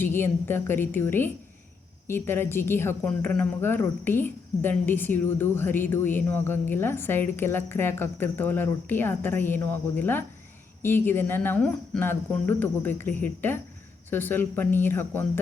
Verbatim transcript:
ಜಿಗಿ ಅಂತ ಕರಿತೀವಿ ರೀ. ಈ ಥರ ಜಿಗಿ ಹಾಕ್ಕೊಂಡ್ರೆ ನಮಗೆ ರೊಟ್ಟಿ ದಂಡಿ ಸೀಳೋದು ಹರಿದು ಏನೂ ಆಗಂಗಿಲ್ಲ. ಸೈಡ್ಗೆಲ್ಲ ಕ್ರ್ಯಾಕ್ ಆಗ್ತಿರ್ತಾವಲ್ಲ ರೊಟ್ಟಿ, ಆ ಥರ ಏನೂ ಆಗೋದಿಲ್ಲ. ಈಗ ಇದನ್ನು ನಾವು ನಾದ್ಕೊಂಡು ತೊಗೋಬೇಕ್ರಿ ಹಿಟ್ಟು. ಸೊ ಸ್ವಲ್ಪ ನೀರು ಹಾಕ್ಕೊಂತ